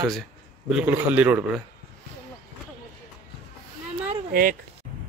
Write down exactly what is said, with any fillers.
बिल्कुल खाली रोड पर है। एक